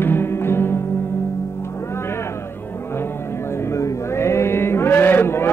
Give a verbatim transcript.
Amen. Amen.